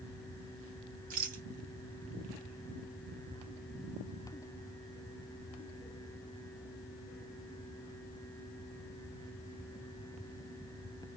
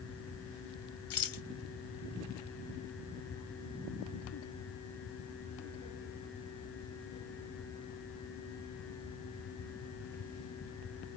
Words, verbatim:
(no speech)